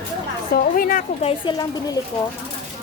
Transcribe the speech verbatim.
So, uwi na ako guys. Yan lang binili ko.